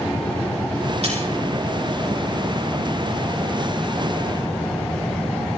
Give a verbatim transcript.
(no speech)